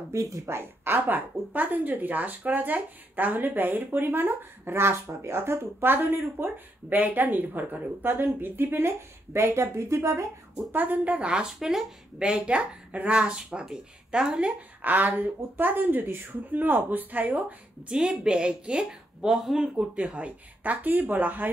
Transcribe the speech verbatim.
বৃদ্ধি পায়। আবার উৎপাদন যদি হ্রাস করা যায় তাহলে ব্যয়ের পরিমাণও হ্রাস পাবে, অর্থাৎ উৎপাদনের উপর ব্যয়টা নির্ভর করে। উৎপাদন বৃদ্ধি পেলে ব্যয়টা বৃদ্ধি পাবে, উৎপাদনটা হ্রাস পেলে ব্যয়টা হ্রাস পাবে। তাহলে আর উৎপাদন যদি শূন্য অবস্থায়ও যে ব্যয়কে বহন করতে হয় তাকেই বলা হয়